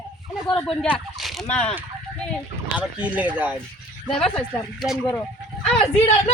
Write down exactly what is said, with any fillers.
এনে গরো বন্ডা মা আবার কি লেগে যায় যাইবা চাইছিলাম জান গরো আমার জিরা